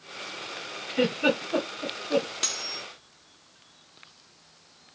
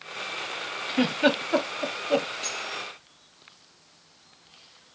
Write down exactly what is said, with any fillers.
(no speech)